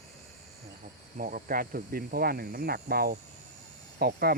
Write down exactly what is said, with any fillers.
นะครับเหมาะกับการฝึกบินเพราะว่าหนึ่งน้ำหนักเบาตกก็